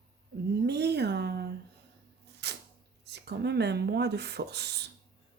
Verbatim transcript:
Mais euh, c'est quand même un mois de force.